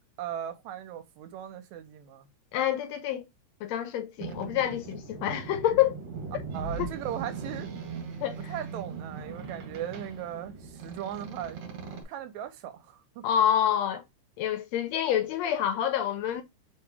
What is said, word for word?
呃，画那种服装的设计吗？嗯，对对对，服装设计，我不知道你喜不喜欢。啊，这个我还其实不太懂呢，因为感觉那个时装的话看的比较少。哦，有时间有机会好好的我们